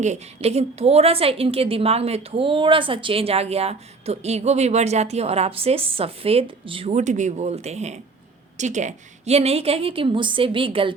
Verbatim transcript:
लेकिन थोड़ा सा इनके दिमाग में थोड़ा सा चेंज आ गया तो ईगो भी बढ़ जाती है और आपसे सफ़ेद झूठ भी बोलते हैं। ठीक है, ये नहीं कहेंगे कि मुझसे भी गलती